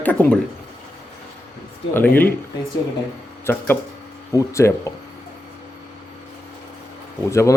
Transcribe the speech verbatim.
ചക്കക്കുമ്പിൾ അല്ലെങ്കിൽ ചക്ക പൂച്ചയപ്പം. പൂച്ചയപ്പം